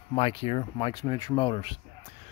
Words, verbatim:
Mike here, Mike's Miniature Motors.